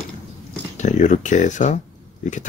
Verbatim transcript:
자, 이렇게 해서 이렇게